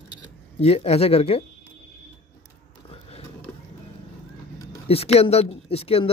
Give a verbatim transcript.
ये ऐसे करके इसके अंदर इसके अंदर